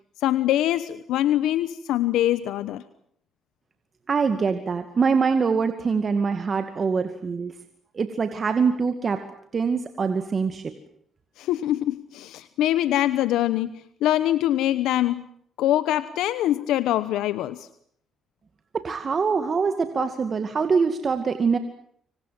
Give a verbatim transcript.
Some days one wins, some days the other. I get that. My mind overthink and my heart overfeels. It's like having two captains on the same ship. Maybe that's the journey, learning to make them co captains instead of rivals. But how? How is that possible? How do you stop the inner